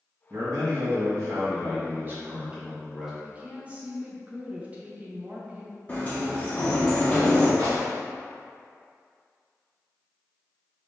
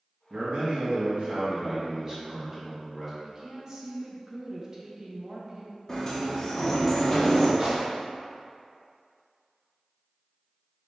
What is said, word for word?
There are many other unfounded ideas current among the rest. I can't see the good of taking more people.